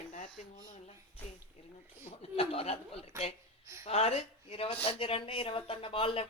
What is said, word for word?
ரெண்டாயிரத்தி மூணு எல்லாம் இருநூற்றி மூணு வராது போல் இருக்கேன். பாரு இருபத்தஞ்சு ரன்னு இருபத்தொன்னு பால்ல